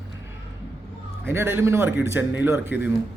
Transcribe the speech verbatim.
അതിൻ്റെ ഇടയിൽ പിന്നെ വർക്ക് ചെയ്തു, ചെന്നൈയിൽ വർക്ക് ചെയ്തിരുന്നു,